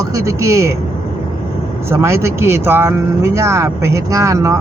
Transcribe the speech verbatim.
คือตะกี้สมัยตะกี้ตอนวิญญาไปเฮ็ดงานเนาะ